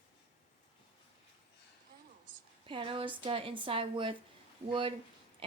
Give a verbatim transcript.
Panels done inside with wood